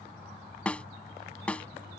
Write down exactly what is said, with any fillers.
(no speech)